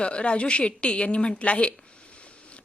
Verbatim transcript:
राजू शेट्टी यांनी म्हटलं आहे.